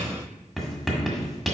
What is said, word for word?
(no speech)